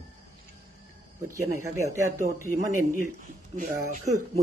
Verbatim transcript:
เปิดเขียนไหนครับเดี๋ยวแต่ตัวที่มันเน้นคือ